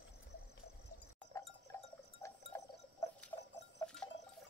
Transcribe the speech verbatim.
(no speech)